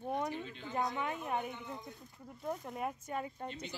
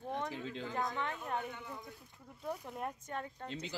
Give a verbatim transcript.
বোন জামাই আর এইদিকে হচ্ছে পুচকু দুটো চলে যাচ্ছে আরেকটা